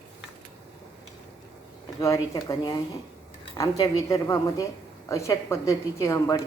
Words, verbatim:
ज्वारीच्या कण्या आहे. आमच्या विदर्भामध्ये अशाच पद्धतीचे आंबाड